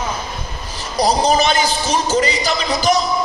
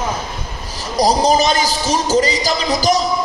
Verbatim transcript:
Anganwadi school করে দিতে হবে নতুন।